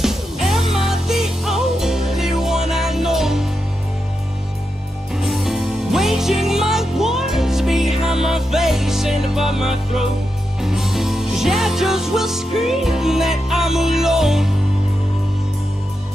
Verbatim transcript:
Am I the only one I know, waging my wars behind my face and above my throat? Shadows will scream that I'm alone.